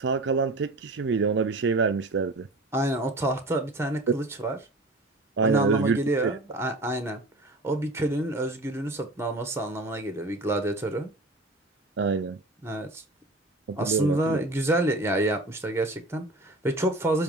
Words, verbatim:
sağ kalan tek kişi miydi? Ona bir şey vermişlerdi. Aynen, o tahta bir tane kılıç var. O ne Aynen anlama özgürlük geliyor? veriyor. A- aynen. O bir kölenin özgürlüğünü satın alması anlamına geliyor. Bir gladyatörü. Aynen. Evet. Hatırlıyorum Aslında hatırlıyorum. güzel ya ya yapmışlar gerçekten. Ve çok fazla